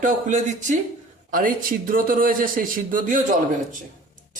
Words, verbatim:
খুলে দিচ্ছি, আর এই ছিদ্র তো রয়েছে, সেই ছিদ্র দিয়েও জল বেরোচ্ছে।